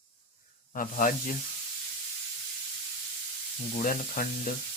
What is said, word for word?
अभाज्य गुणनखंड